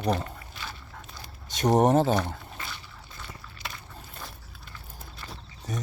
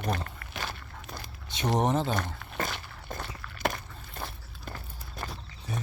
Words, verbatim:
와, 시원하다.